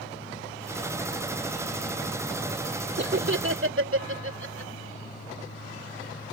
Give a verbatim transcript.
(no speech)